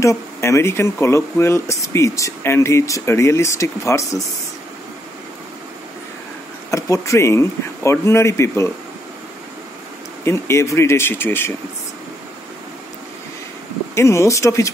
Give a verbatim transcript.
of American colloquial speech and its realistic verses are portraying ordinary people in everyday situations. In most of his